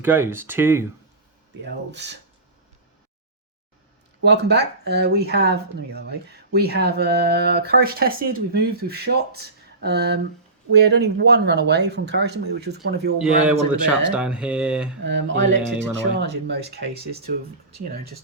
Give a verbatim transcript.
goes to the elves. Welcome back. Uh, we have, let me go that way. We have uh, courage tested, we've moved, we've shot. Um, we had only one run away from courage, didn't we, which was one of your Yeah, one of the chaps down here. Um, I yeah, elected to charge away. in most cases to, you know, just